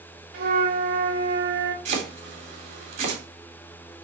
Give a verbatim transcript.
(no speech)